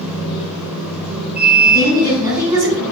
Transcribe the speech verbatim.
Then if nothing was